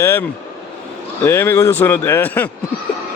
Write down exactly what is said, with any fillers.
Em, em có cho xuân em.